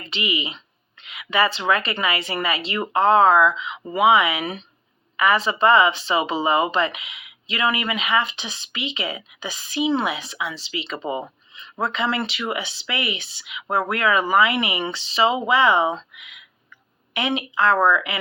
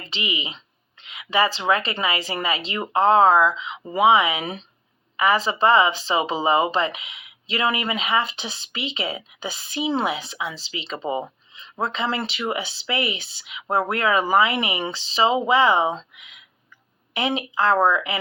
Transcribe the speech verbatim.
D. That's recognizing that you are one, as above, so below, but you don't even have to speak it. The seamless unspeakable. We're coming to a space where we are aligning so well in our